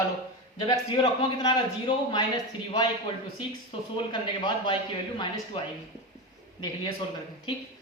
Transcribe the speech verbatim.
जब x zero रखूंगा कितना आएगा zero minus three Y equal to six. तो सोल्व करने के बाद y की वैल्यू माइनस टू आएगी। देख लिया सोल्व करके, ठीक।